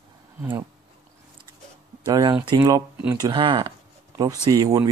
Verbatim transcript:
นะครับเรายังทิ้งลบ หนึ่งจุดห้า ลบสี่คูณ